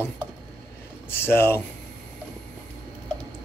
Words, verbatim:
So